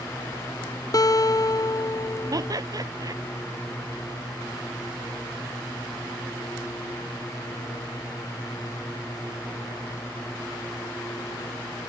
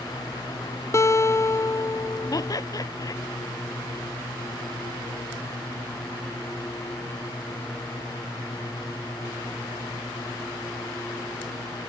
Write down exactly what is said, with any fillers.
(no speech)